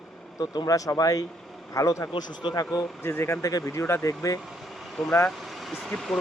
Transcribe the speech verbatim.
তো তোমরা সবাই ভালো থাকো, সুস্থ থাকো, যে যেখান থেকে ভিডিওটা দেখবে তোমরা স্কিপ করো